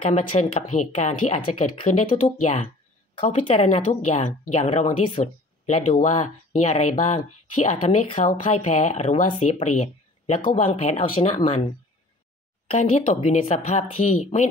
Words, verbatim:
การเผชิญกับเหตุการณ์ที่อาจจะเกิดขึ้นได้ทุกๆอย่างเขาพิจารณาทุกอย่างอย่างระวังที่สุดและดูว่ามีอะไรบ้างที่อาจทำให้เขาพ่ายแพ้หรือว่าเสียเปรียบแล้วก็วางแผนเอาชนะมันการที่ตกอยู่ในสภาพที่ไม่